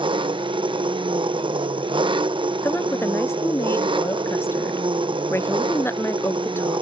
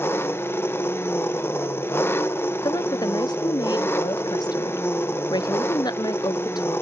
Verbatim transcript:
Come up with a nicely made boiled custard, grate a little nutmeg over the top,